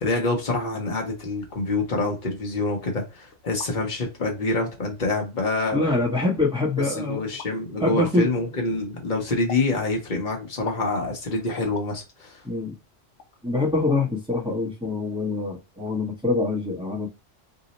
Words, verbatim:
رايق جو بصراحة عن قعدة الكمبيوتر أو التلفزيون وكده. تحس فاهم الشاشة بتبقى كبيرة وتبقى أنت قاعد بقى لا لا بحب بحب بس جوه آه، الشم بحب جوه الفيلم. اخد. ممكن لو ثري دي هيفرق معاك بصراحة، ثري دي حلو مثلا. مم. بحب اخد راحتي الصراحه قوي وانا وانا بتفرج على على